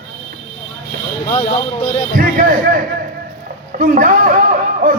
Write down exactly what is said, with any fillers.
ठीक है, तुम जाओ और